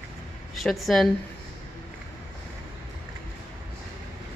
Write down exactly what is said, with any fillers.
Schützen.